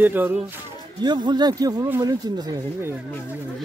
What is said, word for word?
यो full चाहिँ के full हो मैले चिन्न सकेको छैन।